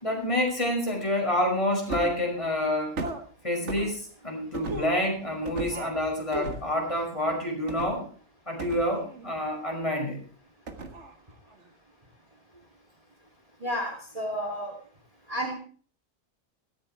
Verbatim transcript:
That makes sense. It is almost like an uh, faceless and to blind uh, movies and also the art of what you do now and you have uh, unminded. Yeah, so and